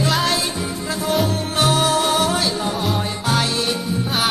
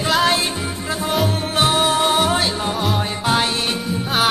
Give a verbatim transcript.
ไกลกระทงน้อยลอยไป